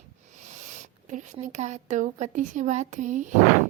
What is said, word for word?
Terus nikah tuh pati si Batwi.